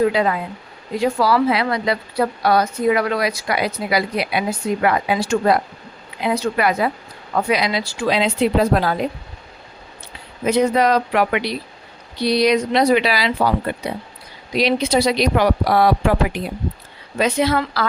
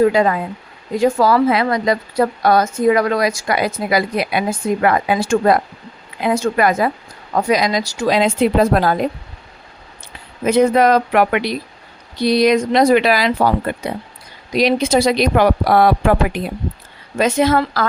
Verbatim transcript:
Tutor ion, ये जो form है मतलब जब सी ओ डब्ल्यू एच का एच निकल के एन एच थ्री पे एन एच टू पे एन एच टू पे आ जाए और फिर N H two N H three plus बना ले, विच इज़ द प्रॉपर्टी कि ये अपना ट्यूटर आयन फॉर्म करते हैं। तो ये इनकी स्ट्रक्चर की एक प्रॉपर्टी है। वैसे हम